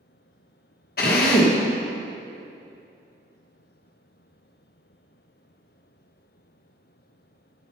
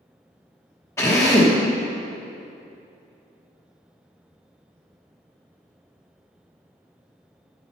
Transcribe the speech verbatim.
(no speech)